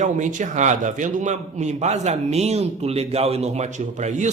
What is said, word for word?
realmente errada. Havendo uma, um embasamento legal e normativo para isso,